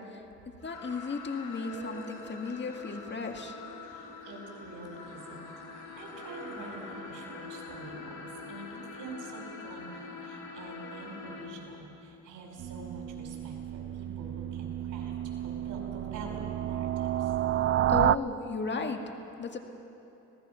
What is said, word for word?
It's not easy to make something familiar feel fresh. It really isn't. I tried writing a short story once and it feels so clunky and unoriginal. I have so much respect for people who can craft compel- compelling narratives. Oh, you're right. That's a